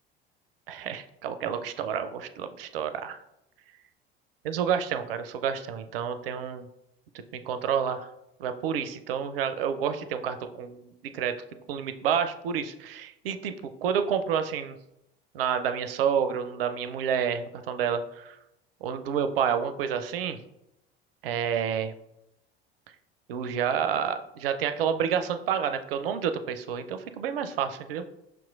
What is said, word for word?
Qualquer logo estoura, eu gosto logo de estourar. Eu sou gastão, cara, eu sou gastão, então eu tenho, eu tenho que me controlar. É por isso, então já, eu gosto de ter um cartão com, de crédito tipo, com limite baixo, por isso. E tipo, quando eu compro assim, na, da minha sogra, ou da minha mulher, o cartão dela, ou do meu pai, alguma coisa assim, é, eu já, já tenho aquela obrigação de pagar, né? Porque é o nome de outra pessoa, então fica bem mais fácil, entendeu?